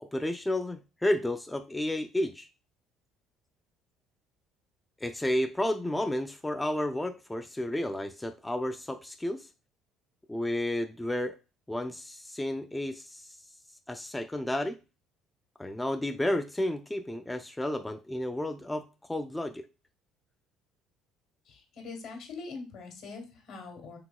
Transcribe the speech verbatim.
Operational hurdles of A I age. It's a proud moment for our workforce to realize that our soft skills, with were once seen as, as secondary, are now the very thing keeping us relevant in a world of cold logic. It is actually impressive how